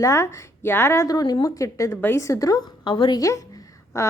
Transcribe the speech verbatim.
ಇಲ್ಲ ಯಾರಾದರೂ ನಿಮಗೆ ಕೆಟ್ಟದ್ದು ಬಯಸಿದ್ರು ಅವರಿಗೆ